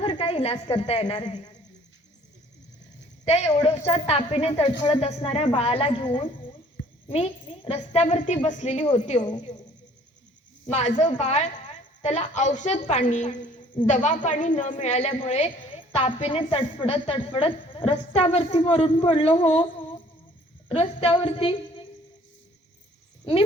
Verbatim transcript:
काही इलाज करता येणार नाही. त्या एवढ्याशा तापीने तडफडत असणाऱ्या बाळाला घेऊन मी रस्त्यावरती बसलेली होती हो. माझं बाळ, त्याला औषध पाणी, दवा पाणी न मिळाल्यामुळे तापीने तडफडत तडफडत रस्त्यावरती मरून पडलो हो. रस्त्यावरती